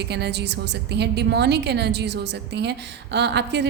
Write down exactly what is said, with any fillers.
energies हो सकती हैं, डिमोनिक एनर्जीज़ हो सकती हैं, आपके